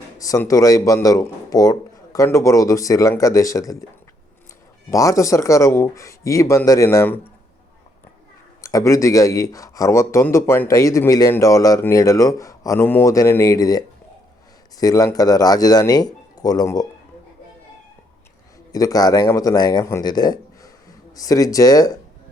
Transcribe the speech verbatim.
ಸಂತುರೈ ಬಂದರು ಪೋರ್ಟ್ ಕಂಡುಬರುವುದು ಶ್ರೀಲಂಕಾ ದೇಶದಲ್ಲಿ. ಭಾರತ ಸರ್ಕಾರವು ಈ ಬಂದರಿನ ಅಭಿವೃದ್ಧಿಗಾಗಿ ಅರವತ್ತೊಂದು ಪಾಯಿಂಟ್ ಐದು ಮಿಲಿಯನ್ ಡಾಲರ್ ನೀಡಲು ಅನುಮೋದನೆ ನೀಡಿದೆ. ಶ್ರೀಲಂಕಾದ ರಾಜಧಾನಿ ಕೊಲಂಬೋ. ಇದು ಕಾರ್ಯಾಂಗ ಮತ್ತು ನ್ಯಾಯಾಂಗ ಹೊಂದಿದೆ. ಶ್ರೀ ಜಯ